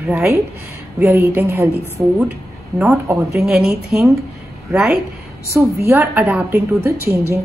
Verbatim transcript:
right? We are eating healthy food, not ordering anything, right? So we are adapting to the changing